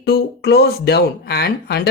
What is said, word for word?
to close down and under